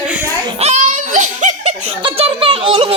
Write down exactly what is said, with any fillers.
Kacar pa ako.